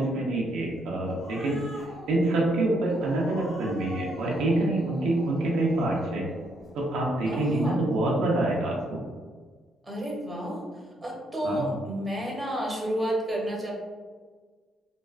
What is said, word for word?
उसमें नहीं थे अ, लेकिन इन सबके ऊपर अलग-अलग फ़िल्में हैं और एक नहीं उनके उनके कई पार्ट्स हैं। तो आप देखेंगी ना तो बहुत मज़ा आएगा आपको। अरे वाह! अ, तो हाँ। मैं ना शुरुआत करना चाह